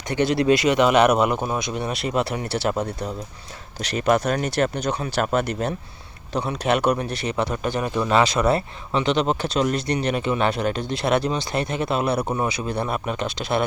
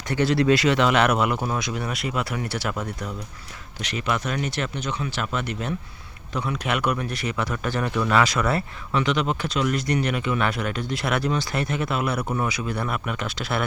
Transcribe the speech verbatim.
থেকে যদি বেশি হয় তাহলে আরও ভালো, কোনো অসুবিধা না, সেই পাথরের নিচে চাপা দিতে হবে। তো সেই পাথরের নিচে আপনি যখন চাপা দিবেন তখন খেয়াল করবেন যে সেই পাথরটা যেন কেউ না সরায়, অন্ততপক্ষে চল্লিশ দিন যেন কেউ না সরায়। এটা যদি সারা জীবন স্থায়ী থাকে তাহলে আর কোনো অসুবিধা না, আপনার কাজটা সারা